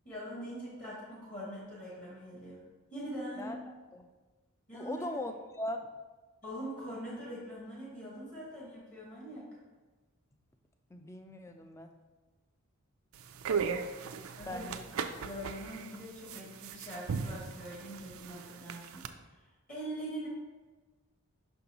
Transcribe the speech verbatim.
Yalan deyince bir de aklıma Cornetto reklamı geliyor. Yeniden. Nerede? O da Yanına. mı o ya? Oğlum Cornetto reklamını hep Yalın zaten yapıyor manyak. Bilmiyordum ben. Come here. Ben Yalın'ın bir de çok eski bir şarkısı var söylediğim kesin hatırlarsın. Ellerini